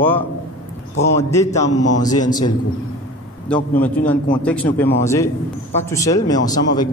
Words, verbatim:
prend deux temps manger un seul coup. Donc nous mettons dans le contexte, nous pouvons manger pas tout seul, mais ensemble avec